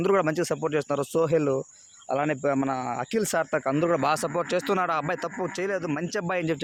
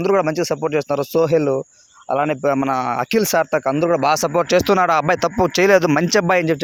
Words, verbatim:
అందరూ కూడా మంచిగా సపోర్ట్ చేస్తున్నారు. సోహెల్ అలానే మన అఖిల్ సార్థక్ అందరూ కూడా బాగా సపోర్ట్ చేస్తున్నాడు. ఆ అబ్బాయి తప్పు చేయలేదు, మంచి అబ్బాయి అని చెప్పి